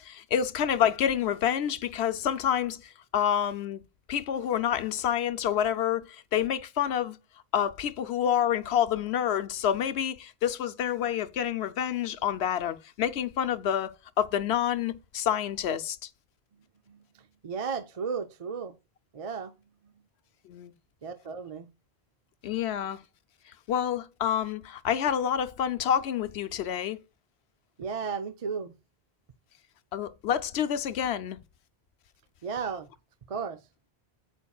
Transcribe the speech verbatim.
It was kind of like getting revenge because sometimes um, people who are not in science or whatever, they make fun of uh, people who are and call them nerds. So maybe this was their way of getting revenge on that, or making fun of the of the non-scientist. Yeah, true, true. Yeah, yeah, totally. Yeah. Well, um, I had a lot of fun talking with you today. Yeah, me too. Uh, let's do this again. Yeah, of course.